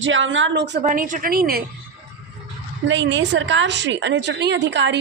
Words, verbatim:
જે આવનાર લોકસભાની ચૂંટણીને લઈને સરકારશ્રી અને ચૂંટણી અધિકારી